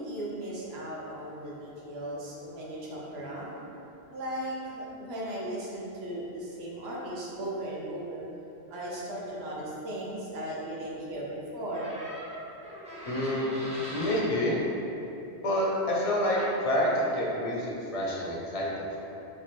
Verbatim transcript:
you miss out on the details when you jump around? Like when I listen to the same artist over and over, I start to notice things I didn't hear before. Mm, maybe, but I feel like variety keeps music fresh and exciting.